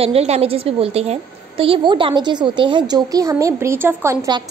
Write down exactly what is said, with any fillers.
General damages भी बोलते हैं। तो ये वो डैमेजेस होते हैं जो कि हमें ब्रीच ऑफ कॉन्ट्रैक्ट